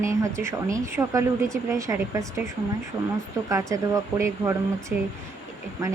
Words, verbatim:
মানে হচ্ছে অনেক সকালে উঠেছি, প্রায় সাড়ে পাঁচটার সময়। সমস্ত কাচা ধোয়া করে ঘর মুছে মানে